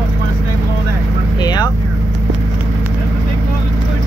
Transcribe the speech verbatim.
You want to stay below that. You want to stay yep. Here.